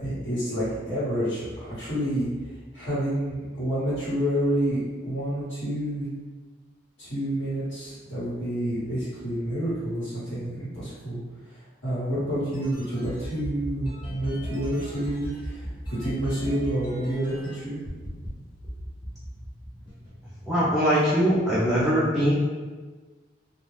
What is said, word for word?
is like average. Actually, having one metro every one or two two minutes, that would be basically a miracle, something impossible. Uh, what about you? Would you like to move to another city within Brazil or any other country? Well, like you, I've never been